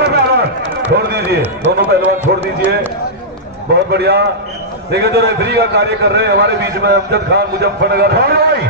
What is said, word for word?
छोड़ दीजिए, दोनों पहलवान छोड़ दीजिए। बहुत बढ़िया। देखिए जो रेफरी का कार्य कर रहे हैं हमारे बीच में अमजद खान मुजफ्फरनगर।